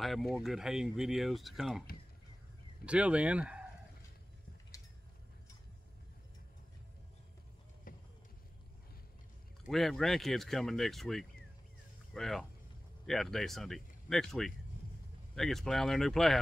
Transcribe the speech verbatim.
I have more good haying videos to come. Until then, we have grandkids coming next week. Well, yeah, today's Sunday. Next week, they get to play on their new playhouse.